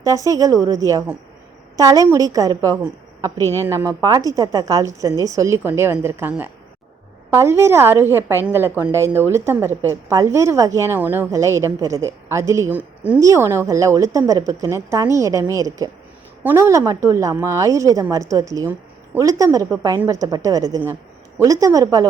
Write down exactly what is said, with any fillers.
தசைகள் உறுதியாகும், தலைமுடி கருப்பாகும் அப்படின்னு நம்ம பாட்டி தாத்தா காலத்துலேருந்தே சொல்லி கொண்டே வந்திருக்காங்க. பல்வேறு ஆரோக்கிய பயன்களை கொண்ட இந்த உளுத்தம்பருப்பு பல்வேறு வகையான உணவுகளை இடம்பெறுது. அதுலேயும் இந்திய உணவுகளில் உளுத்தம்பருப்புக்குன்னு தனி இடமே இருக்குது. உணவில் மட்டும் இல்லாமல் ஆயுர்வேத மருத்துவத்துலேயும் உளுத்தம்பருப்பு பயன்படுத்தப்பட்டு வருதுங்க. உளுத்தம்பருப்பால்